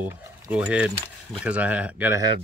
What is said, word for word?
We'll go ahead because I gotta have